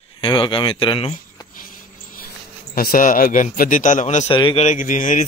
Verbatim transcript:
हे बघा मित्रांनो, असा गणपतीत आला मला सगळीकडे ग्रीनरी